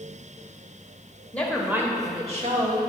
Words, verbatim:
Never mind the show.